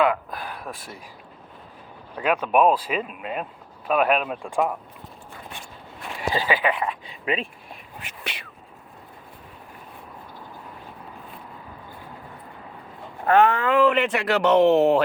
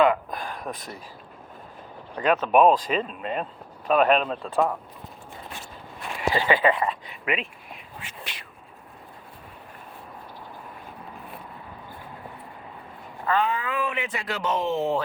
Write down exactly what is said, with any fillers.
Alright, let's see. I got the balls hidden, man. Thought I had them at the top. Ready? Oh, that's a good boy.